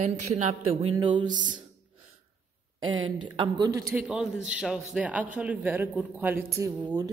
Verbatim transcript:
and clean up the windows. And I'm going to take all these shelves. They're actually very good quality wood.